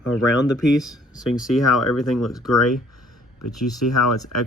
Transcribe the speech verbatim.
around the piece so you can see how everything looks gray, but you see how it's